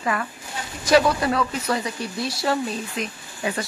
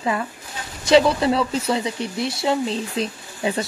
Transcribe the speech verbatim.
tá? Chegou também opções aqui de chamise. Essa